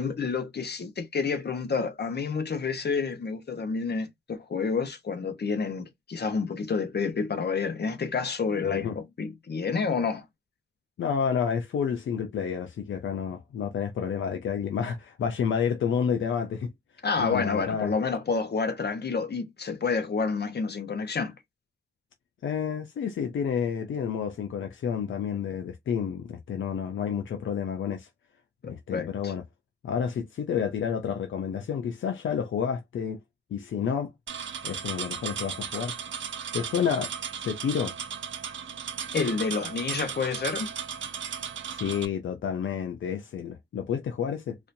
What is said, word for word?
Lo que sí te quería preguntar, a mí muchas veces me gusta también en estos juegos cuando tienen quizás un poquito de PvP para variar. En este caso, ¿el Life Ujú. of Pi tiene o no? No, no, es full single player, así que acá no, no tenés problema de que alguien más vaya a invadir tu mundo y te mate. Ah, No, bueno, no, bueno, por lo acá. menos puedo jugar tranquilo y se puede jugar, me imagino, sin conexión. Eh, sí, sí, tiene, tiene el modo sin conexión también de, de Steam. Este, no, no, no hay mucho problema con eso. Este, pero Perfecto. bueno, ahora sí, sí te voy a tirar otra recomendación. Quizás ya lo jugaste y si no, es uno de los mejores que vas a jugar. ¿Te suena Sekiro? ¿El de los ninjas puede ser? Sí, totalmente. Ese, ¿lo lo pudiste jugar ese?